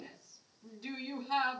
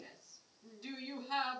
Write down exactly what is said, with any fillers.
Do you have